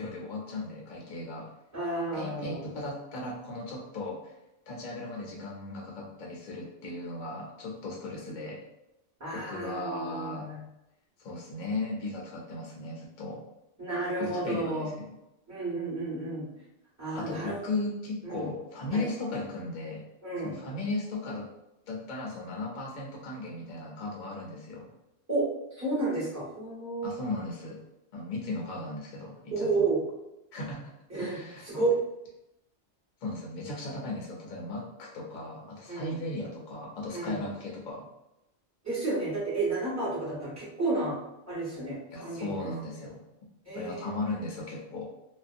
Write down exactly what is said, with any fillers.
で終わっちゃうんで、会計が。PayPay とかだったら、このちょっと立ち上がるまで時間がかかったりするっていうのが、ちょっとストレスで、僕は、あそうですね、ビザ使ってますね、ずっと。あ、なるほウイキペディアなんですけど。ど。うんうんうんうん。ああ、あとなる。僕結うん。構ファミレスはい。とか行くんで、そのフうん。ァミレスとかだだったらそのななパーセント還元みたいなカードがあるんですよ。お、そうなんですか。あ、そうほー。なんです。あの、三井のカードなんですけど、言っちゃうと。おお。えー、すごっ。そうなんですよ。めちゃくちゃ高いんですよ。例えばマックとか、あとサイゼうん。リアとか、あとスカイラークうん。系とか。ですよね。だって、え、ななパーセントとかだったら結構な、あれですよね。いや、還元そうです。なんですよ。これがたまるんですよ、結構。